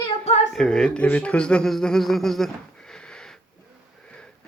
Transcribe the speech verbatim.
Yaparsın. Evet, evet, hızlı hızlı hızlı hızlı.